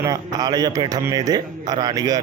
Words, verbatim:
ఆలయ పీఠం మీదే ఆ రాణిగారు